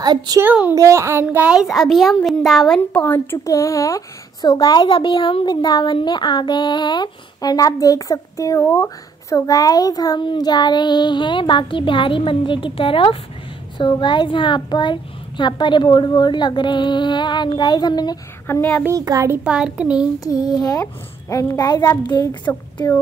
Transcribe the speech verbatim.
अच्छे होंगे। And guys अभी हम वृंदावन पहुंच चुके हैं। सो गाइज अभी हम वृंदावन में आ गए हैं एंड आप देख सकते हो। सो गाइज हम जा रहे हैं बाकी बिहारी मंदिर की तरफ। सो गाइज यहाँ पर यहाँ पर ये बोर्ड बोर्ड लग रहे हैं। एंड गाइज हमने हमने अभी गाड़ी पार्क नहीं की है। एंड गाइज आप देख सकते हो।